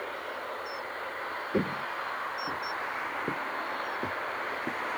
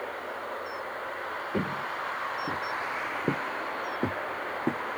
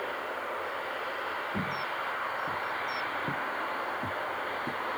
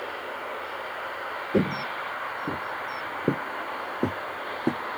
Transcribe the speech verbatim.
(no speech)